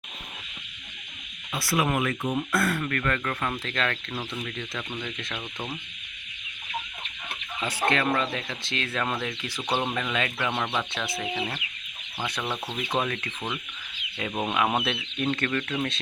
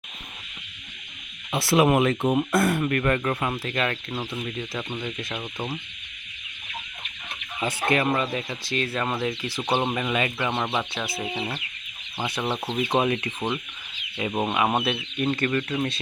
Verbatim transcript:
আসসালামু আলাইকুম, বিভা agro farm থেকে আরেকটি নতুন ভিডিওতে আপনাদেরকে স্বাগতম। আজকে আমরা দেখাচ্ছি যে আমাদের কিছু কলম্বিয়ান লাইট ব্রাহ্মার বাচ্চা আছে এখানে, মাশাআল্লাহ খুবই কোয়ালিটিফুল এবং আমাদের ইনকিউবেটর মেশিন